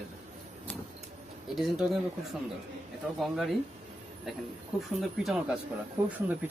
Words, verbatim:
এই ডিজাইনটাও কিন্তু খুব সুন্দর, এটাও গঙ্গারই, দেখেন খুব সুন্দর পিটানোর কাজ করা, খুব সুন্দর